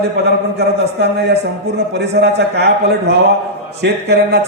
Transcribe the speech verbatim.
पदार्पण करत असताना या संपूर्ण परिसराचा कायापालट व्हावा, शेतकऱ्यांना